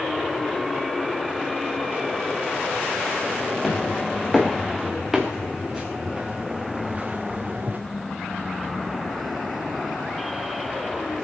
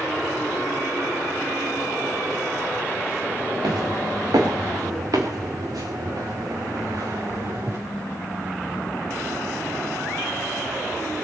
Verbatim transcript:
(no speech)